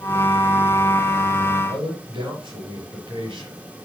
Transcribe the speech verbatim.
Doubtful interpretation.